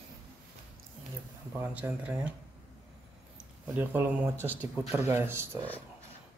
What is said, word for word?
Ini penampakan senternya. Oh, dia kalau mau cas diputer guys tuh.